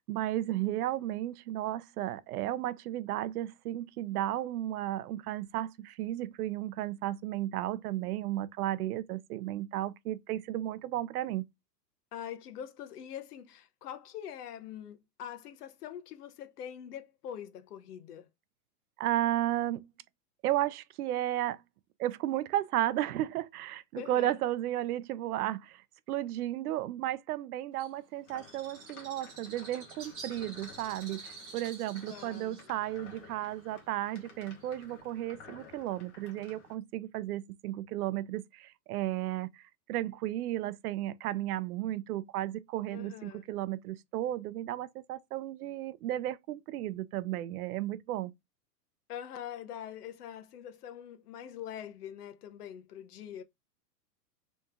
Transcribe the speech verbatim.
Mas realmente, nossa, é uma atividade, assim, que dá uma um cansaço físico e um cansaço mental também, uma clareza, assim, mental que tem sido muito bom pra mim. Ai, que gostoso. E assim, qual que é, hum, a sensação que você tem depois da corrida? Ah, eu acho que é eu fico muito cansada, o Aham. coraçãozinho ali, tipo, ah, explodindo, mas também dá uma sensação assim, nossa, dever cumprido, sabe. Por exemplo, quando eu Tá. saio de casa à tarde e penso: "Hoje vou correr cinco quilômetros", e aí eu consigo fazer esses cinco quilômetros, eh, tranquila, sem caminhar muito, quase correndo os cinco Aham. quilômetros todo, me dá uma sensação de dever cumprido também, é é muito bom. Aham, dá essa sensação mais leve, né, também para o dia.